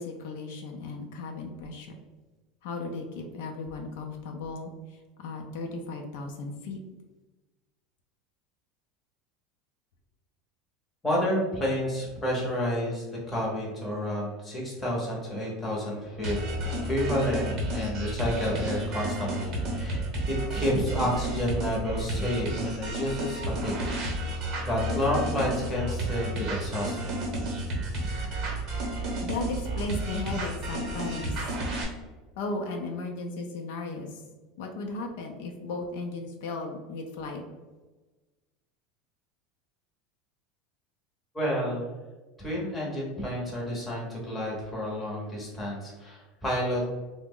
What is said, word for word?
circulation and cabin pressure? How do they keep everyone comfortable at thirty-five thousand feet? Modern planes pressurize the cabin to around six thousand to eight thousand feet equivalent and recycle air constantly. It keeps oxygen levels safe and reduces fatigue, but long flights can still be exhausting. That explains the headache sometimes. Oh, and emergency scenarios. What would happen if both engines failed mid-flight? Well, twin engine planes are designed to glide for a long distance. Pilot